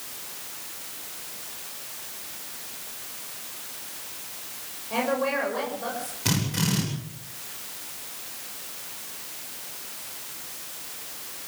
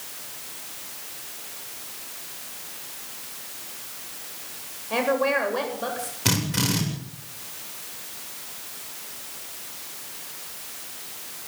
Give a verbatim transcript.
Ever wear a wet box?